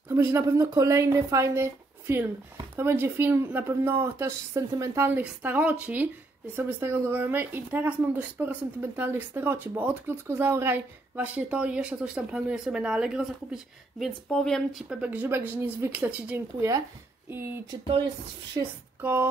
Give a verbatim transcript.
To będzie na pewno kolejny fajny film. To będzie film na pewno też sentymentalnych staroci. I sobie z tego zrobimy. I teraz mam dość sporo sentymentalnych staroci, bo od Klockozauraj właśnie to i jeszcze coś tam planuję sobie na Allegro zakupić. Więc powiem Ci, Pepe Grzybek, że niezwykle Ci dziękuję. I czy to jest wszystko?